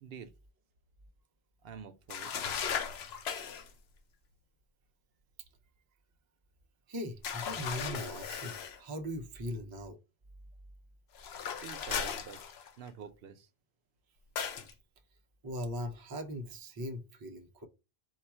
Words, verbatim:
Deal. I'm up for it. Hey, good morning, Asif. How do you feel now? Feel tired, but not hopeless. Well, I'm having the same feeling.